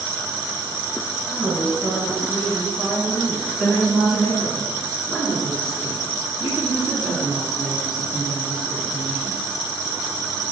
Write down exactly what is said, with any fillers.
You can use the